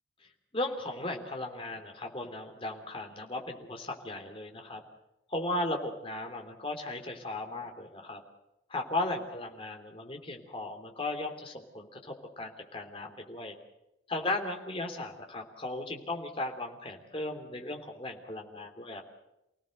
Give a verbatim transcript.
เรื่องของแหล่งพลังงานนะครับบนดาวดาวอังคารนับว่าเป็นอุปสรรคใหญ่เลยนะครับเพราะว่าระบบน้ำอะมันก็ใช้ไฟฟ้ามากเลยนะครับหากว่าแหล่งพลังงานเนี่ยมันไม่เพียงพอมันก็ย่อมจะส่งผลกระทบกับการจัดการน้ำไปด้วยทางด้านนักวิทยาศาสตร์นะครับเขาจึงต้องมีการวางแผนเพิ่มในเรื่องของแหล่งพลังงานด้วยอะ